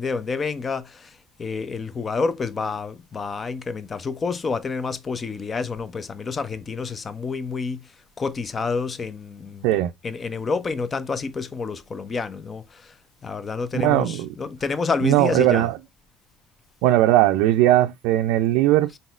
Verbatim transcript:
de donde venga, eh, el jugador pues va, va a incrementar su costo, va a tener más posibilidades o no. Pues también los argentinos están muy, muy cotizados en, Sí. en, en Europa y no tanto así pues como los colombianos, ¿no? La verdad no Bueno, tenemos, no- tenemos a Luis no, Díaz es y ya. verdad. Bueno, es verdad, Luis Díaz en el Liverpool